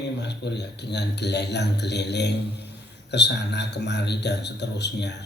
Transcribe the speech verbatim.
Mas Pur ya, dengan geleng-geleng kesana kemari dan seterusnya.